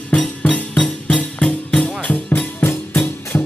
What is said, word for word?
(no speech)